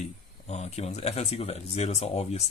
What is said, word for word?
uh, के भन्छ FLC को भ्यालु zero छ obvious